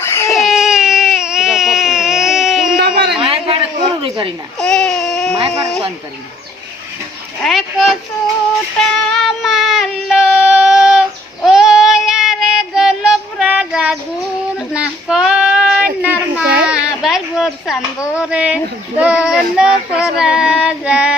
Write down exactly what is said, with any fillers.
মায়ের পাড়ে কোনোই পারি না, মায়ের পাড়ে তো আমি পারি না। এক সুটা মারলো ও আরে গলপ রাজা দূর না কন্যার মা বার গোর সান্দরে গলপ রাজা।